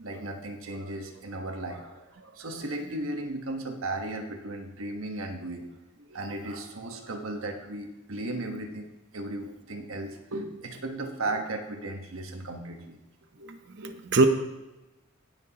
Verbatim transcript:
like nothing changes in our life. So selective hearing becomes a barrier between dreaming and doing, and it is so stubble that we blame everything, everything else, expect the fact that we didn't listen completely. Truth.